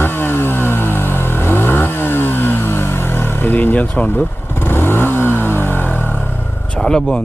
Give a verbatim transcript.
ఇది engine sound చాలా బాగుంది.